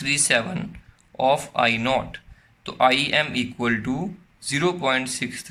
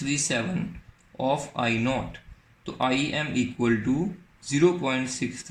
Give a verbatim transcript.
three seven of I not, तो I am equal to zero point six